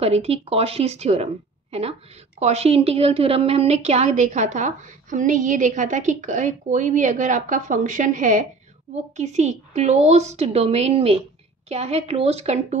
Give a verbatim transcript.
करी थी, Cauchy's theorem, है ना। कॉशी इंटीग्रल थ्योरम में हमने क्या देखा था, हमने ये देखा था कि कोई भी अगर आपका फंक्शन है वो किसी क्लोज्ड डोमेन में क्या है, क्लोज्ड कंटूर